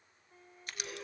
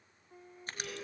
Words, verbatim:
(no speech)